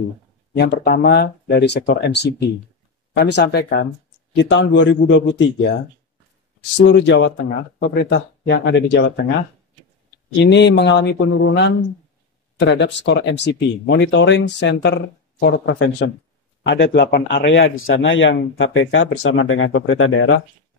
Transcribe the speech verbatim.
Yang pertama dari sektor M C P. Kami sampaikan di tahun dua ribu dua puluh tiga, seluruh Jawa Tengah, pemerintah yang ada di Jawa Tengah, ini mengalami penurunan terhadap skor M C P, Monitoring Center for Prevention. Ada delapan area di sana yang K P K bersama dengan pemerintah daerah